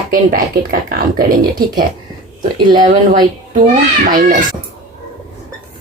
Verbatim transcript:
Second bracket का काम करेंगे, ठीक है। तो इलेवन बाई टू माइनस